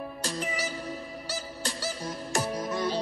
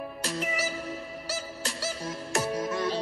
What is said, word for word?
(no speech)